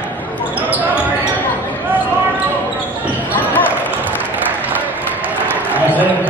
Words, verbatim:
I think